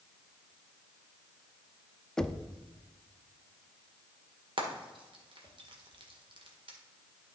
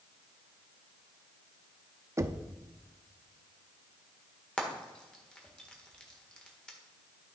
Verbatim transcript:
(no speech)